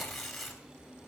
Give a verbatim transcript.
(no speech)